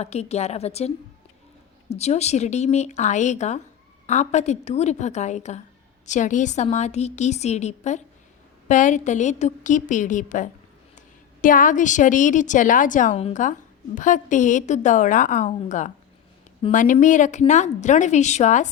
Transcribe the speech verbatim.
के ग्यारह वचन। जो शिरडी में आएगा आपत दूर भगाएगा, चढ़े समाधि की सीढ़ी पर, पैर तले दुख की पीढ़ी पर। त्याग शरीर चला जाऊंगा, भक्त हेतु दौड़ा आऊँगा, मन में रखना दृढ़ विश्वास,